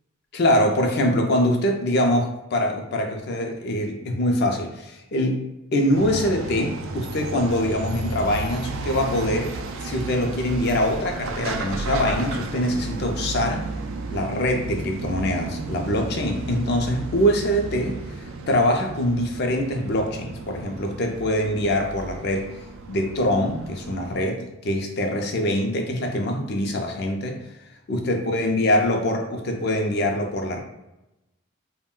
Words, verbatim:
Claro, por ejemplo, cuando usted, digamos, para, para que usted, eh, es muy fácil. El, en U S D T, usted cuando, digamos, entra a Binance, usted va a poder, si usted lo quiere enviar a otra cartera que no sea Binance, usted necesita usar la red de criptomonedas, la blockchain. Entonces, U S D T trabaja con diferentes blockchains. Por ejemplo, usted puede enviar por la red de Tron, que es una red que es T R C veinte, que es la que más utiliza la gente. Usted puede enviarlo por, usted puede enviarlo por la